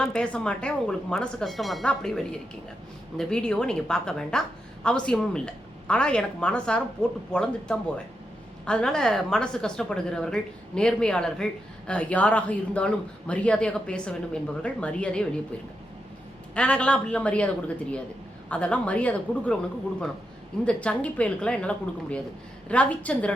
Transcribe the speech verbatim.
பேச மாட்டேன், உங்களுக்கு மனசு கஷ்டமாக இருந்தால் அப்படியே வெளியேறிக்கிங்க. இந்த வீடியோவை நீங்கள் பார்க்க வேண்டாம், அவசியமும் இல்லை. ஆனால் எனக்கு மனசாரம் போட்டு பொழந்துட்டு தான் போவேன். அதனால் மனசு கஷ்டப்படுகிறவர்கள், நேர்மையாளர்கள், யாராக இருந்தாலும் மரியாதையாக பேச வேண்டும் என்பவர்கள் மரியாதையை வெளியே போயிருங்க. எனக்கெல்லாம் அப்படிலாம் மரியாதை கொடுக்க தெரியாது. அதெல்லாம் மரியாதை கொடுக்குறவனுக்கு கொடுக்கணும். இந்த சங்கி பயலுக்கெல்லாம் என்னால் கொடுக்க முடியாது. ரவிச்சந்திரன்